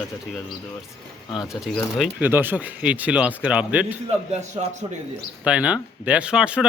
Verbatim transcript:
আচ্ছা ঠিক আছে, বুঝতে পারছি। আচ্ছা ঠিক আছে ভাই। দর্শক, এই ছিল আজকের আপডেট, তাই না? দেড়শো আটশো টাকা